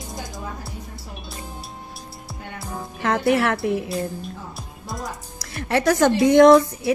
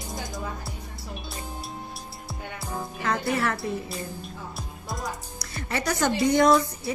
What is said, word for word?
gagawa ka ng isang sobre mo. Kailangan hati-hatiin. Oh, bawa. Ito sa bills,